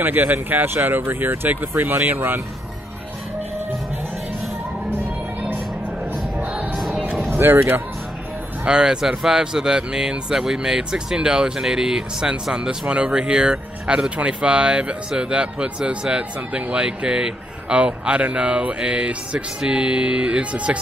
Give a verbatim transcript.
Gonna go ahead and cash out over here, take the free money and run. There we go. Alright, so out of five, so that means that we made sixteen dollars and eighty cents on this one over here out of the twenty-five, so that puts us at something like a, oh, I don't know, a sixty, is it sixty?